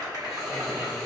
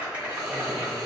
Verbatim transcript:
Thank you.